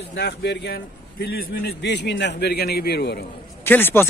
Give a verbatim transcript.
Narx bergan, plyus minus besh ming narx berganiga berib yuboraman. Kelish bosing.